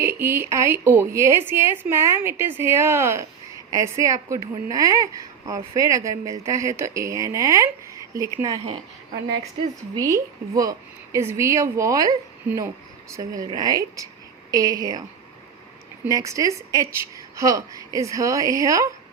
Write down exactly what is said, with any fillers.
E I O. Yes yes ma'am, it is here. ऐसे आपको ढूंढना है और फिर अगर मिलता है तो A N N लिखना है. और next is V, W. Is V a wall? No. So we'll write A here. Next is H, her. Is her here?